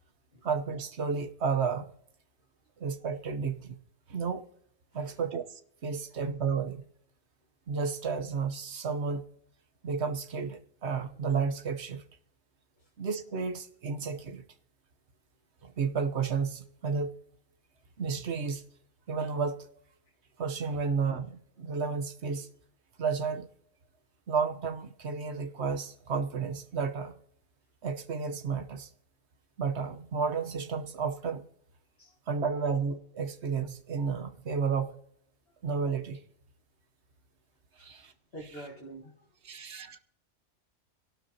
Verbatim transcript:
are slowly or uh, respected deeply. Now, expertise feels temporary, just as uh, someone becomes skilled, uh, the landscape shift. This creates insecurity. People questions whether mystery is even worth pursuing when uh, relevance feels fragile. Long-term career requires confidence that uh, experience matters, but uh, modern systems often undervalue experience in uh, favor of novelty. Exactly.